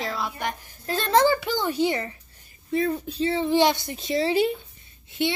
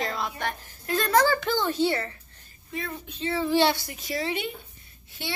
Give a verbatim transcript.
off that. There's another pillow here. Here, here we have security. Here.